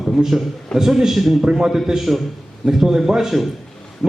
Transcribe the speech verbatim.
Тому що на сьогоднішній день приймати те, що ніхто не бачив,